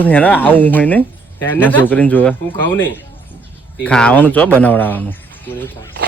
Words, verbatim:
હેરા આવું હોય ને છોકરીને જોવા હું કહું નહીં ખાવાનું ચો બનાવડાવવાનું